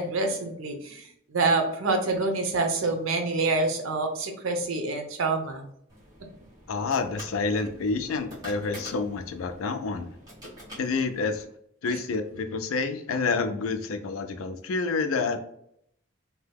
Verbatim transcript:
Recently, the protagonist has so many layers of secrecy and trauma. Ah, The Silent Patient. I've heard so much about that one. Is it as twisty as people say? I love good psychological thriller that